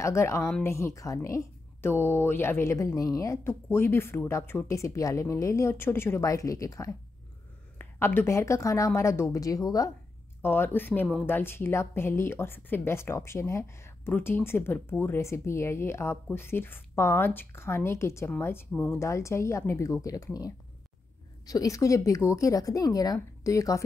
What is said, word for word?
अगर आम नहीं खाने तो ये अवेलेबल नहीं है तो कोई भी फ्रूट आप छोटे से प्याले में ले लें और छोटे छोटे बाइट लेके खाएं। अब दोपहर का खाना हमारा दो बजे होगा और उसमें मूंग दाल चीला पहली और सबसे बेस्ट ऑप्शन है। प्रोटीन से भरपूर रेसिपी है ये। आपको सिर्फ पाँच खाने के चम्मच मूंग दाल चाहिए, आपने भिगो के रखनी है। सो इसको जब भिगो के रख देंगे ना तो ये काफ़ी